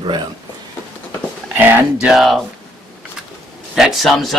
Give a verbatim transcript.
room. And uh, that sums